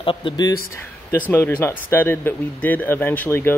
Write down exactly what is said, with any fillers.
Up the boost. This motor's not studded, but we did eventually go